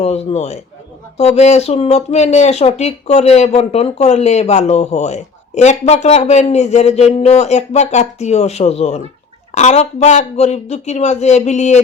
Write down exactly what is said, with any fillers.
সহজ নয়, তবে সুন্নত মেনে সঠিক করে বন্টন করলে ভালো হয়। এক ভাগ রাখবেন নিজের জন্য, এক ভাগ আত্মীয় স্বজন, আর এক ভাগ গরিব দুঃখীর মাঝে বিলিয়ে